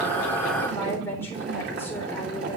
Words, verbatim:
My adventure pets are added